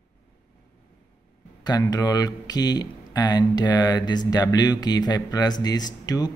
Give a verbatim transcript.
control key and uh, this W key. If I press these two